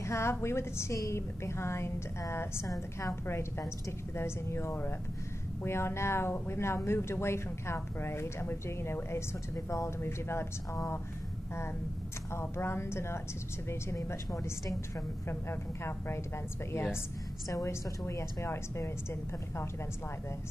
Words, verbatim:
We have. We were the team behind uh, some of the Cow Parade events, particularly those in Europe. We are now, we've now moved away from Cow Parade, and we've do, you know, it's sort of evolved, and we've developed our um, our brand and our, to, to be to be much more distinct from from uh, from Cow Parade events. But yes, yeah. so we're sort of we yes we are experienced in public art events like this.